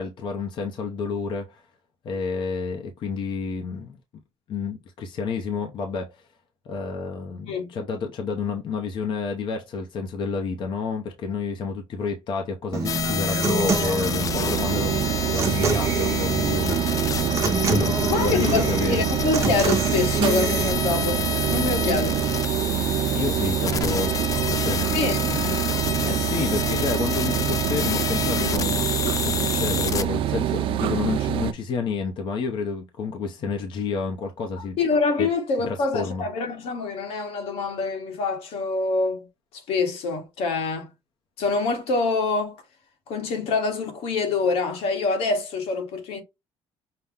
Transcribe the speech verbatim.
trovare un senso al dolore, e, e quindi mh, il cristianesimo, vabbè, eh, Sì, ci ha dato, ci ha dato una, una visione diversa del senso della vita, no? Perché noi siamo tutti proiettati a cosa succederà dopo, ed è un po' una domanda da un viaggio, un po' di quello che Ma anche ti vorrei posso dire, sapere. non me lo chiedo spesso cosa c'è dopo. Non me lo chiedo. Io sì, tanto, cioè, Sì. eh sì, perché cioè, quando mi ci soffermo ho pensato no, ma che succede dopo, nel senso, dicono non ci, non ci sia niente, ma io credo che comunque questa energia in qualcosa si, Sì, che probabilmente si qualcosa c'è, trasforma. però diciamo che non è una domanda che mi faccio spesso, cioè sono molto concentrata sul qui ed ora, cioè io adesso ho l'opportunità